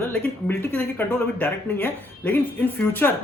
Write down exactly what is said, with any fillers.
लेकिन मिलिट्री के देखिए कंट्रोल अभी डायरेक्ट नहीं है, लेकिन इन फ्यूचर